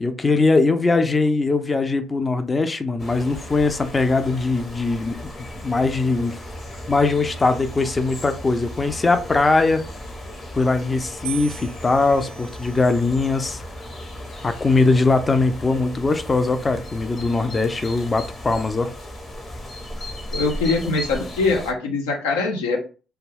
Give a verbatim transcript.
Eu queria, eu viajei, eu viajei pro Nordeste, mano, mas não foi essa pegada de, de mais de mais de um estado e conhecer muita coisa. Eu conheci a praia, fui lá em Recife e tal, os Porto de Galinhas. A comida de lá também, pô, muito gostosa, ó, cara. Comida do Nordeste, eu bato palmas, ó. Eu queria comer, sabe o quê? Aqueles acarajé.